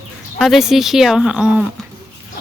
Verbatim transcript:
เอาแต่สีเขียวค่ะอ้อม